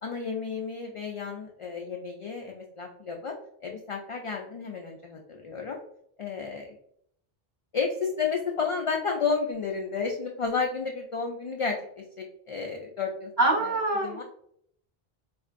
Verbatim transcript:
ana yemeğimi ve yan, eee, yemeği, eee, mesela pilavı, eee, misafirler gelmeden hemen önce hazırlıyorum. Eee, ev süslemesi falan zaten doğum günlerimde. Şimdi pazar günü de bir doğum günü gerçekleşecek, eee, dört yıl, eee, A! kızımın.